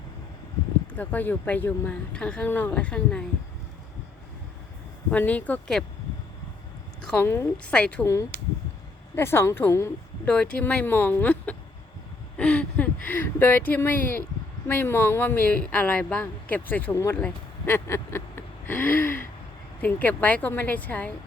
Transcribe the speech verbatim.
แล้วก็อยู่ไปอยู่มาทั้งข้างนอกและข้างในวันนี้ก็เก็บของใส่ถุงได้สองถุงโดยที่ไม่มอง โดยที่ไม่ไม่มองว่ามีอะไรบ้างเก็บใส่ถุงหมดเลย ถึงเก็บไว้ก็ไม่ได้ใช้